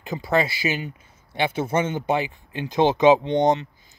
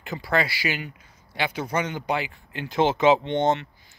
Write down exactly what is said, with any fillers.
compression after running the bike until it got warm.